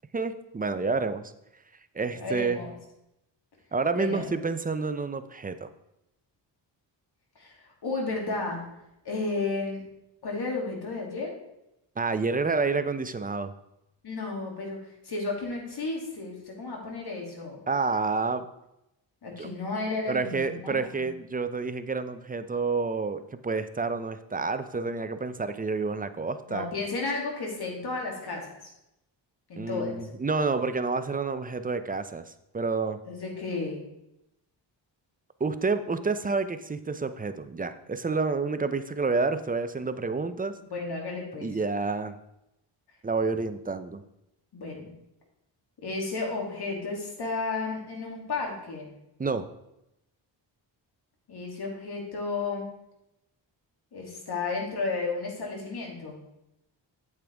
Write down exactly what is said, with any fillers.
Bueno, ya veremos. Este, Veremos. ahora mismo estoy Eh, pensando en un objeto. uy, ¿verdad? Eh, ¿cuál era el objeto de ayer? Ah, ayer era el aire acondicionado. No, pero si eso aquí no existe, ¿usted cómo va a poner eso? Ah, Aquí yo- no era el pero aire es que, pero es acondicionado. que yo te dije que era un objeto que puede estar o no estar. Usted tenía que pensar que yo vivo en la No, costa. piensa en algo que esté en todas las casas. En Mm, todas. no, no, porque no va a ser un objeto de casas. Pero Desde que... usted, usted sabe que existe ese objeto. Ya, esa es la única pista que le voy a dar. Usted vaya haciendo preguntas Bueno, hágale y pues. ya la voy orientando. Bueno, ese objeto está en un parque. No, Ese objeto está dentro de un establecimiento.